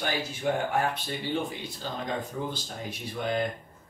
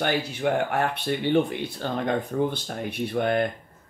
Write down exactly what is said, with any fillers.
stages where I absolutely love it, and I go through other stages where